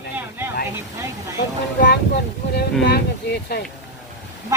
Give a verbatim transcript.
คนมันวางคนคนมันวางก็จะใส่